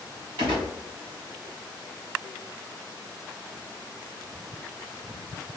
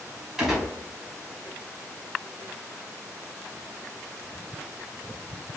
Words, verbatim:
(no speech)